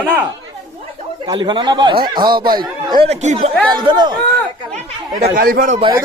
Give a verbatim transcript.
না কালিফানা না ভাই? হ্যাঁ ভাই, এটা কি কালিফানা? এটা কালিফানা ভাই।